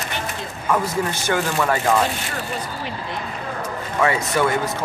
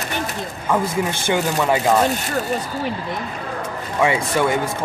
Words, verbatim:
Thank you. I was gonna show them what I got. I wasn't sure it was going to be. Alright, so it was called